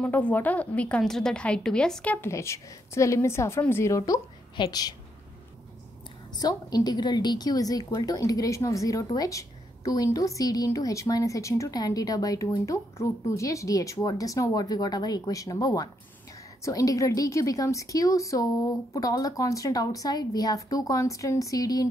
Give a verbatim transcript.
amount of water, we consider that height to be as capital H. So the limits are from zero to h. So integral dq is equal to integration of zero to h, two into cd into h minus h into tan theta by two into root two gh dh. What just now what we got our equation number one. So integral dq becomes q. So put all the constant outside. We have two constants, cd into